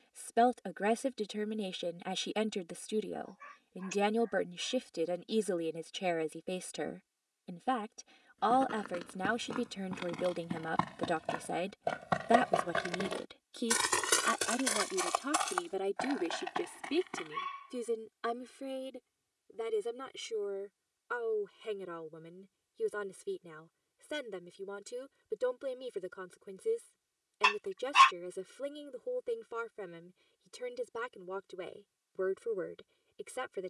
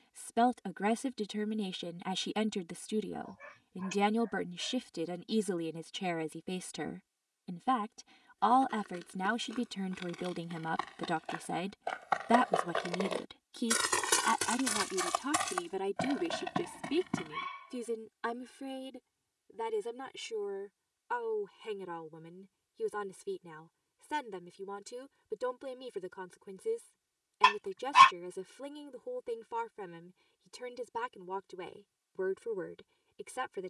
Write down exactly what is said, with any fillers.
spelt aggressive determination as she entered the studio, and Daniel Burton shifted uneasily in his chair as he faced her. In fact, all efforts now should be turned toward building him up, the doctor said. That was what he needed. Keith, I, I don't want you to talk to me, but I do wish you'd just speak to me. Susan, I'm afraid... That is, I'm not sure... Oh, hang it all, woman. He was on his feet now. Send them if you want to, but don't blame me for the consequences. And with a gesture as if flinging the whole thing far from him, he turned his back and walked away, word for word, except for the